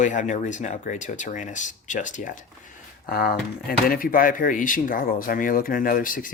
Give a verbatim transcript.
really have no reason to upgrade to a Taranis just yet. Um, and then if you buy a pair of Ishin goggles, I mean, you're looking at another sixty